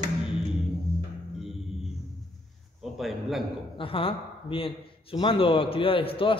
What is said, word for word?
y, y ropa en blanco. Ajá, bien. Sumando sí. actividades todas